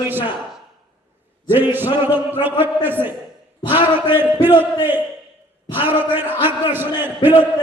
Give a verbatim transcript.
যে ষড়যন্ত্র করতেছে ভারতের বিরুদ্ধে, ভারতের আগ্রাসনের বিরুদ্ধে